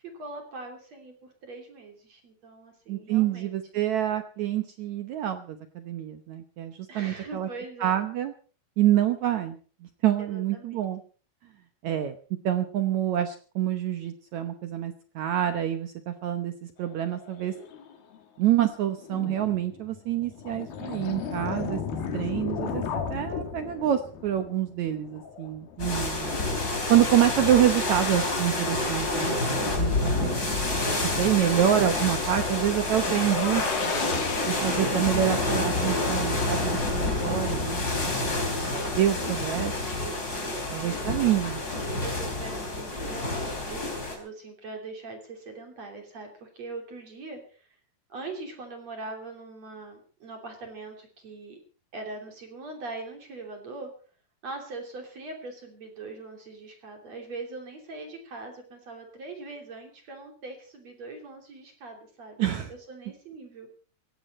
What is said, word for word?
Ficou lá pago sem ir por três meses, então, assim, Entendi, você realmente é a cliente ideal das academias, né, que é justamente aquela que Pois é. paga e não vai, então é muito Exatamente. bom. É, então como acho que como o jiu-jitsu é uma coisa mais cara e você tá falando desses problemas, talvez uma solução realmente é você iniciar isso aí em casa, esses treinos, às vezes você até pega gosto por alguns deles, assim, e quando começa a ver o resultado, eu acho que é interessante, né, você começar a ver, não sei, melhora alguma parte, às vezes até o treino junto, e fazer pra melhorar a tensão cardiorrespiratória, né, ver o progresso, talvez caminhe. Eu tô vendo precisando, assim, pra deixar de ser sedentária, sabe, porque outro dia antes, quando eu morava numa num apartamento que era no segundo andar e não tinha elevador, nossa, eu sofria pra subir dois lances de escada. Às vezes eu nem saía de casa, eu pensava três vezes antes pra não ter que subir dois lances de escada, sabe. Eu sou nesse nível.